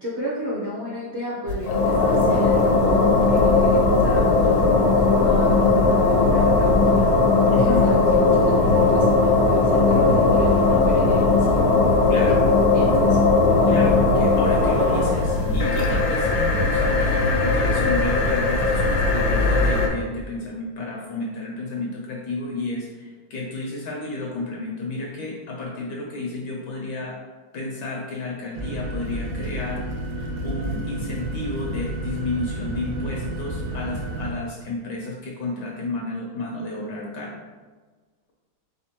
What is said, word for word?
Yo creo que una buena idea podría empezar a ser eh, empezar a tomar una breve pausa, que yo también lo estoy haciendo y lo preferiría hacer Claro, mientras. claro, que ahora que lo dices, y, y antes, eh, o sea, que, que es un breve, esta es una estrategia de, de, de pensami- para fomentar el pensamiento creativo y es que tú dices algo y yo lo complemento. Mira que a partir de lo que dices yo podría pensar que la alcaldía podría crear un incentivo de disminución de impuestos a las, a las empresas que contraten mano, mano de obra local.